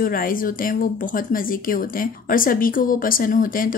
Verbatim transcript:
जो राइस होते हैं वो बहुत मज़े के होते हैं और सभी को वो पसंद होते हैं। तो